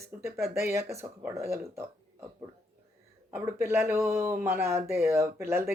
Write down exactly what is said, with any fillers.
చేసుకుంటే పెద్ద అయ్యాక సుఖపడగలుగుతాం. అప్పుడు అప్పుడు పిల్లలు మన దే పిల్లల